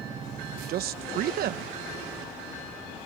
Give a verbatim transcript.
Just free them.